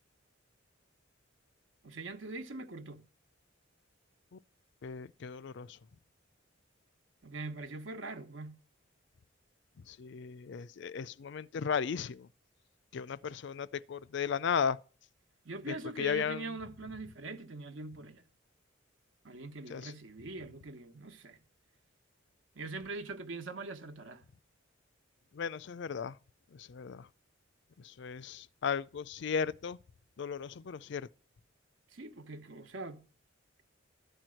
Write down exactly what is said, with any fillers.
O sea, ya antes de ahí se me cortó. Uh, qué, qué doloroso. Lo que me pareció fue raro, pues. Sí, es, es sumamente rarísimo que una persona te corte de la nada Yo después pienso que que ya ellos tenían habían, unos planes diferentes y tenía alguien por allá. Alguien que o lo iba sea, a s- recibir, algo que le- no sé. Yo siempre he dicho que piensa mal y acertará. bueno, eso es verdad, eso es verdad. Eso es algo cierto, doloroso pero cierto. Sí, porque, o sea,